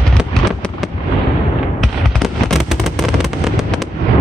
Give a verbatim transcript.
(no speech)